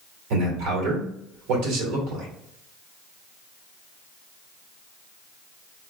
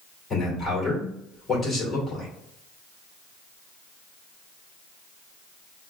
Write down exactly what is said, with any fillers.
And that powder, what does it look like?